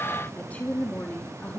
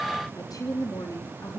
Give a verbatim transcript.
Two in the morning.